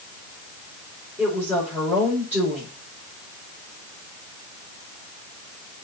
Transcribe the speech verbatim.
It was of her own doing.